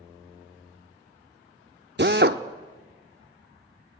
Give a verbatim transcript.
(no speech)